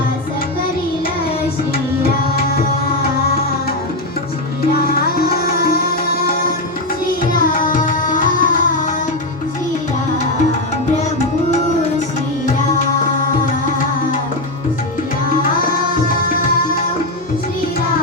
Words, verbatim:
(no speech)